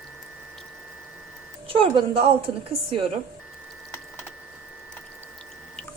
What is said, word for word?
Çorbanın da altını kısıyorum.